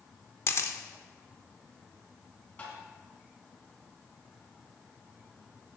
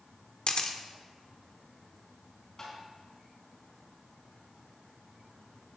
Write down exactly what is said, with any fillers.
(no speech)